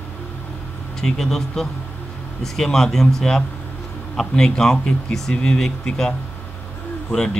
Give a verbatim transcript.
ठीक है दोस्तों, इसके माध्यम से आप अपने गांव के किसी भी व्यक्ति का पूरा